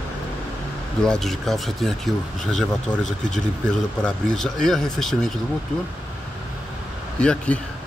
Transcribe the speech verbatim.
Do lado de cá você tem aqui os reservatórios aqui de limpeza do para-brisa e arrefecimento do motor. E aqui